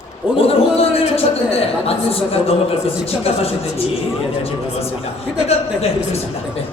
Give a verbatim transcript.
오늘 홈런을 쳤는데 맞는 순간 넘어갈 수 있을지 직감하셨는지 이해해 주시기 바랍니다. 일단 네, 네, 그렇습니다. 네.